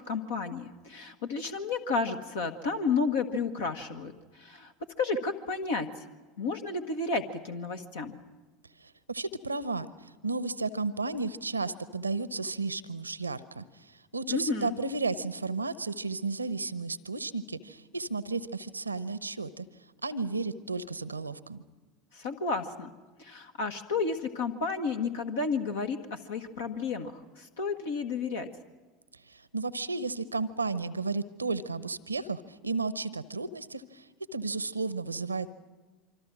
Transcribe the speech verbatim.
компании. Вот лично мне кажется, там многое приукрашивают. Подскажи, как понять, можно ли доверять таким новостям? Вообще ты права, новости о компаниях часто подаются слишком уж ярко. Лучше всегда Мгм. проверять информацию через независимые источники и смотреть официальные отчеты, а не верить только заголовкам. Согласна. А что, если компания никогда не говорит о своих проблемах? Стоит ли ей доверять? Но вообще, если компания говорит только об успехах и молчит о трудностях, это, безусловно, вызывает